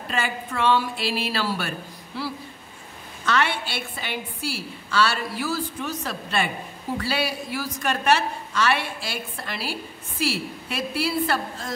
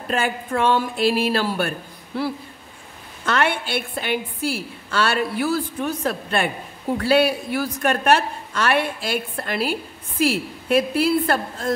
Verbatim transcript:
subtract from any number. Hmm? I, X and C are used to subtract. कुठले use करतात? I, X आणि C हे तीन सब